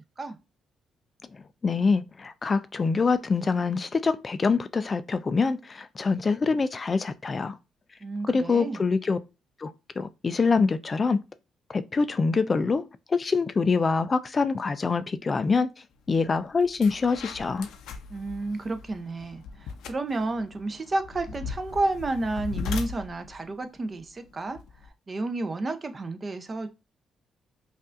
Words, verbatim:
있을까? 네, 각 종교가 등장한 시대적 배경부터 살펴보면 전체 흐름이 잘 잡혀요. 음, 그리고 그래. 불교, 기독교, 이슬람교처럼 대표 종교별로 핵심 교리와 확산 과정을 비교하면 이해가 훨씬 쉬워지죠. 음, 그렇겠네. 그러면 좀 시작할 때 참고할 만한 입문서나 자료 같은 게 있을까? 내용이 워낙에 방대해서.